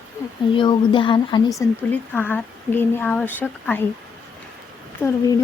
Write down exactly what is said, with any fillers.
योग, ध्यान आणि संतुलित आहार घेणे आवश्यक आहे. तर व्हिडिओ